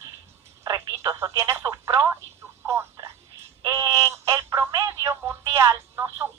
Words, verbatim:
Repito, eso tiene sus pros y sus contras. En el promedio mundial no supera